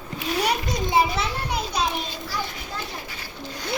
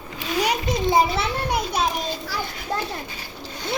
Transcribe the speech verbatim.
એને થી લડવાનું નહીં ચાલે.